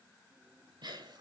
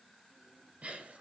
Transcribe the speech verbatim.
(no speech)